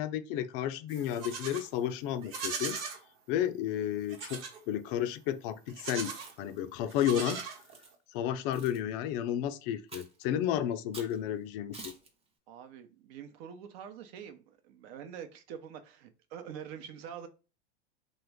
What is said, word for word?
dünyadakiyle karşı dünyadakileri savaşını anlatıyor film. Ve e, çok böyle karışık ve taktiksel, hani böyle kafa yoran savaşlar dönüyor yani, inanılmaz keyifli. Senin var mı asıl böyle önerebileceğin bir şey? Abi bilim kurgu tarzı şey, ben de kilit yapımda ö- öneririm, şimdi sana da